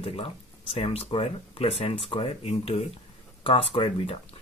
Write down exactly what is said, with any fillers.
m square plus n square into cos square beta.